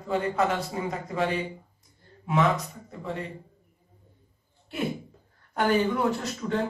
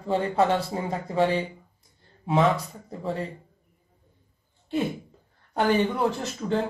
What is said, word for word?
পারে, father's name থাকতে পারে, মার্কস থাকতে পারে, কি? তাহলে এগুলো হচ্ছে স্টুডেন্ট